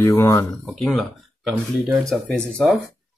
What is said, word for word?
one. ஓகேங்களா? completed surfaces of